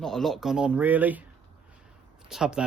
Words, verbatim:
Not a lot gone on really. Tub that